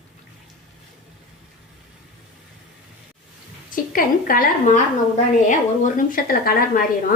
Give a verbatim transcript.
Chicken colour மாறின உடனே ஒரு ஒரு நிமிஷத்தில் கலர் மாறிடும்.